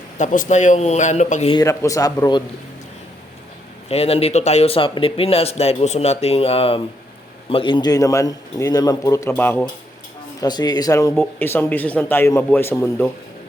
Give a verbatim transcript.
Tapos na yung ano, paghihirap ko sa abroad. Kaya nandito tayo sa Pilipinas dahil gusto nating um, mag-enjoy naman. Hindi naman puro trabaho. Kasi isang, isang business lang tayo mabuhay sa mundo.